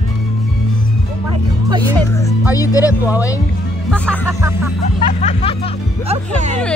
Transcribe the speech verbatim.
Oh my god. Are you, are you good at blowing? Okay.